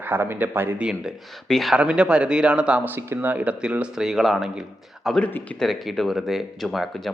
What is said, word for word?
ഹറമിൻ്റെ പരിധിയുണ്ട്. അപ്പോൾ ഈ ഹറമിൻ്റെ പരിധിയിലാണ് താമസിക്കുന്ന ഇടത്തിലുള്ള സ്ത്രീകളാണെങ്കിൽ അവർ തിക്കി തിരക്കിയിട്ട് വെറുതെ ജുമാക്കും